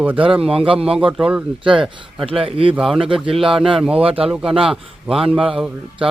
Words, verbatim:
વધારે મોંઘામાં મોંઘો ટોલ છે એટલે એ ભાવનગર જિલ્લા અને મહુવા તાલુકાના વાહન